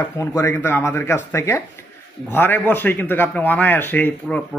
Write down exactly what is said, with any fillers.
phone করে কিন্তু আমাদের কাছ থেকে ঘরে বসেই কিন্তু আপনি অনায়াসে এই